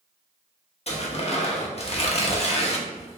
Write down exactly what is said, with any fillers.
(no speech)